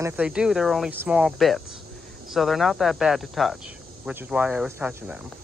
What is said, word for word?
And if they do, they're only small bits. So they're not that bad to touch, which is why I was touching them.